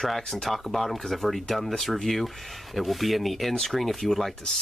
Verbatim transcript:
tracks and talk about them because I've already done this review. It will be in the end screen if you would like to see